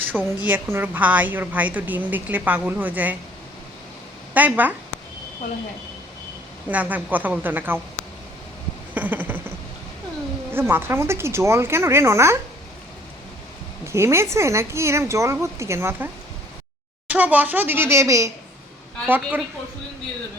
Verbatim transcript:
সঙ্গী এখন ওর ভাই, ওর ভাই তো ডিম দেখলে পাগল হয়ে যায়, তাই বা? হ্যাঁ। না না কথা বলতে না, খাও। মাথার মধ্যে কি জল কেন রে না? ঘেমেছে নাকি এরকম জল ভর্তি কেন মাথায়? বসো বসো, দিদি দেবে ফট করে।